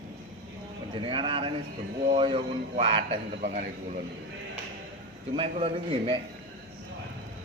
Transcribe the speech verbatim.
Jenengan arane sedowo ya mun kuathen tepangane kula niku. Cuma kula niki mek